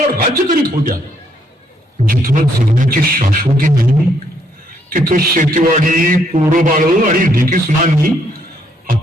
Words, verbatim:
राज्य तरी पोट्यात जिथं जगण्याची शाश्वती नाही तिथं शेतीवाडी पोरं बाळ आणि लेकी सुनांनी